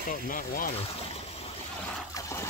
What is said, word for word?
Oh, not water.